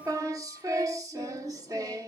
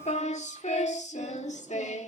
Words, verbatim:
Those faces, they